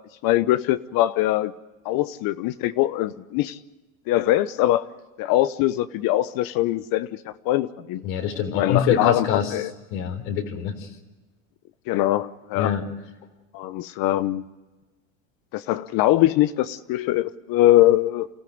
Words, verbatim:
Ich meine, Griffith war der Auslöser, nicht der, also nicht der selbst, aber der Auslöser für die Auslöschung sämtlicher Freunde von ihm. Ja, das stimmt. Auch für Kafkas ja, Entwicklung, ne? Genau, ja. ja. Und ähm, deshalb glaube ich nicht, dass Griffith äh,